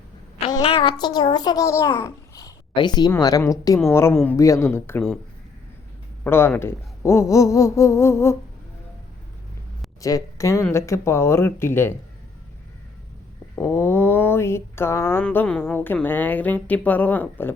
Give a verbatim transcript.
അണ്ണാ കുറച്ച് ജ്യൂസ് തരുമോ? ഐസ് ഈ മരം മുട്ടി മോറ മുമ്പിൽ വന്ന് നിൽക്കണു. ഇവിടെ വാങ്ങട്ടെ. ഓ ഓ ഓ ഓ ഓ ഓ ചെക്കൻ എന്തൊക്കെ പവർ കിട്ടില്ലേ. ഓ ഈ കാന്തം ഓക്കെ മാഗ്നറ്റിക് പവർ